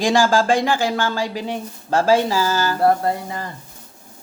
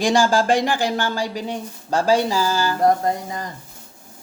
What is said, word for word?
Sige na, babay na kay Mamay Bining. Babay na. Babay na.